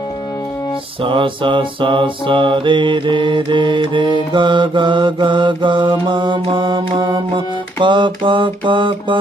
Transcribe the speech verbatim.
sa sa sa sa re re re re ga ga ga ga ma ma ma ma pa pa pa pa